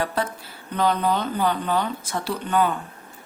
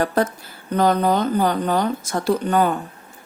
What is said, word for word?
dapat nol nol nol nol satu nol.